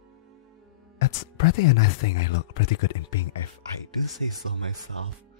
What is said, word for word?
It's pretty a nice thing. I look pretty good in pink if I do say so myself.